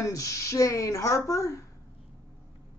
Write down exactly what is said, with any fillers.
Shane Harper.